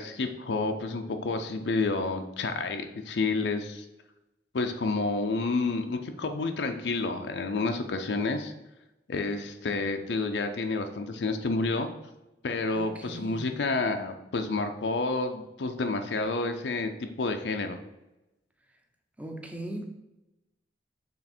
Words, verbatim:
hip hop, es un poco así medio chai, chill, es pues como un, un hip hop muy tranquilo en algunas ocasiones. Este, te digo, ya tiene bastantes años que murió, pero Ok. pues su música pues marcó pues demasiado ese tipo de género. Ok.